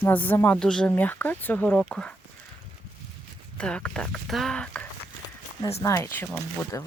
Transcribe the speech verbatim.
У нас зима дуже м'яка цього року. Так, так, так. Не знаю, чи вам буде